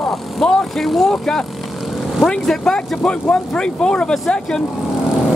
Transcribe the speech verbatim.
Marky Walker brings it back to point one three four of a second.